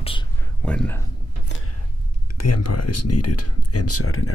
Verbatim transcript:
when the Emperor is needed in certain